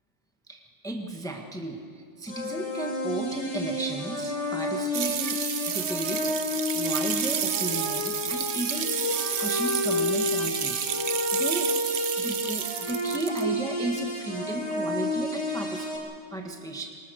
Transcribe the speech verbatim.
Exactly. Citizens can vote in elections, participate in debates, voice their opinions, and even question government policies. They, the, the, the key idea is freedom, quality, and particip- participation.